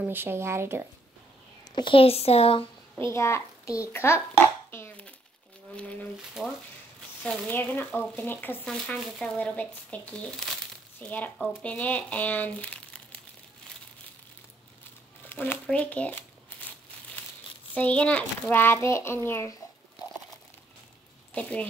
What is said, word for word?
Let me show you how to do it. Okay, so we got the cup and the aluminum foil. So we are going to open it because sometimes it's a little bit sticky. So you got to open it and I want to break it. So you're going to grab it in your, dip your